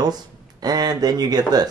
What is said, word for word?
and then you get this.